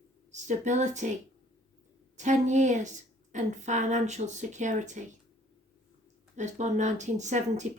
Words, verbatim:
stability, ten years and financial security. He was born nineteen seventy,